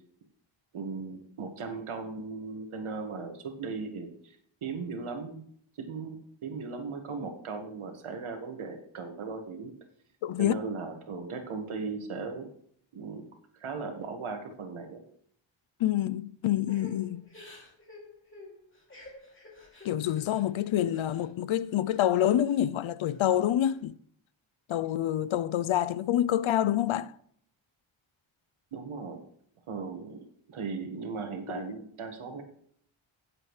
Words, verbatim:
ừm, một trăm container mà xuất đi thì hiếm dữ lắm, chính hiếm dữ lắm mới có một công mà xảy ra vấn đề cần phải bảo hiểm. Trộm Cho vía. nên là thường các công ty sẽ ừm, khá là bỏ qua cái phần này. Ừ, ừ, ừ, ừ. Kiểu rủi ro một cái thuyền là một một cái một cái tàu lớn đúng không nhỉ, gọi là tuổi tàu đúng không nhá, tàu tàu tàu già thì mới có nguy cơ cao đúng không bạn? Đúng rồi. Thường thì nhưng mà hiện tại đa số